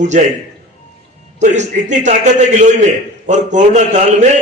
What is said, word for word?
जाएगी। तो इस इतनी ताकत है गिलोय में, और कोरोना काल में